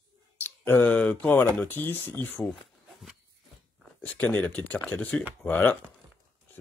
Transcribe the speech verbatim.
Euh, pour avoir la notice, il faut scanner la petite carte qu'il y a dessus. Voilà.